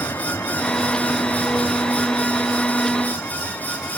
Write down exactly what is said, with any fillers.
(no speech)